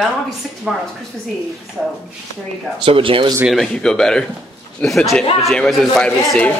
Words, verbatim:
I don't want to be sick tomorrow. It's Christmas Eve, so there you go. So pajamas is going to make you feel better? Pajam oh, yeah, pajamas is vitamin C?